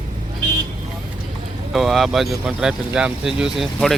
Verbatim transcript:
તો આ બાજુ પણ ટ્રાફિક જામ થઈ ગયું છે થોડીક